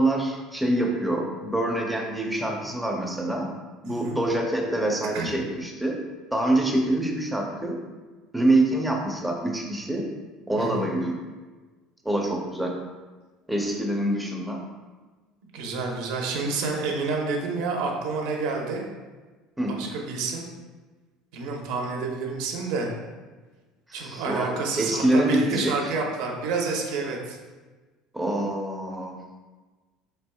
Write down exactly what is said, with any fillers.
şey yapıyor. Born Again diye bir şarkısı var mesela. Bu Doja Cat'le vesaire çekmişti. Daha önce çekilmiş bir şarkı. Remake'ini yapmışlar. Üç kişi. Ona da bayılıyorum. O da çok güzel. Eskilerin dışında. Güzel güzel. Şimdi sen Eminem dedin ya, aklıma ne geldi? Hı. Başka bir isim. Bilmiyorum, tahmin edebilir misin de. Çok alakasız. Eskilerin birlikte şarkı yaptılar. Biraz eski, evet. Oo.